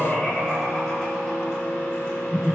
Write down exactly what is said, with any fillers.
(no speech)